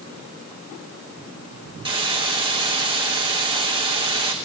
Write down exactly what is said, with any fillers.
(no speech)